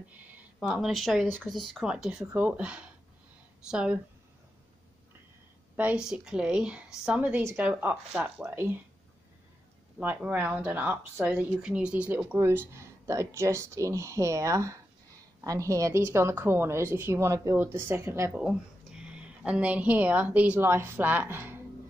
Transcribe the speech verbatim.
Right, I'm going to show you this because this is quite difficult. So basically some of these go up that way, like round and up, so that you can use these little grooves that are just in here and here. These go on the corners if you want to build the second level, and then here these lie flat